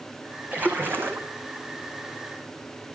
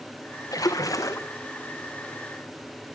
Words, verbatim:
(no speech)